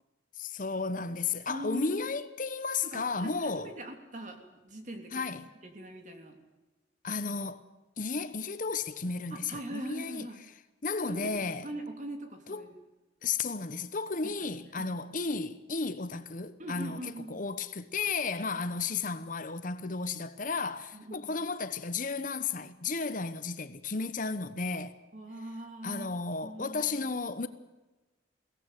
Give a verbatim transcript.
そうなんです。あ、お見合いって言いますなんか、か、は、初めても会った時点でう、結構しなきゃはい。いけないみたいな。あの、家、家同士で決めるんあ、ですよ。はいはいお見合い。はいはいはい。なのそうですよね。お金、おで、金とかそういうと、そうなんです。特ですよに、あね。の、いい、いいお宅、あの、うんうんうん結構こう大きくて、まあ、あの、資産もあるお宅同士だったら、うん。もう子供たちが十何歳、十代の時点で決めちゃうので、うん。あの、わあ、私の